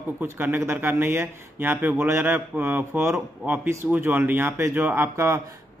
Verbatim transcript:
आपको कुछ करने की दरकार नहीं है। यहाँ पे बोला जा रहा है फॉर ऑफिस यूज ओनली, यहाँ पे जो आपका